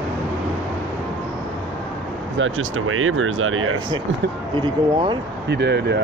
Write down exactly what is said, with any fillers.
Is that just a wave or is that a yes? Did he go on? He did, yeah.